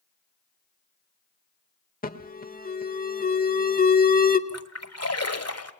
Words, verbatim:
(no speech)